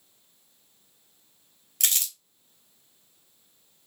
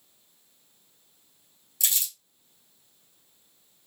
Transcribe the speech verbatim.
(no speech)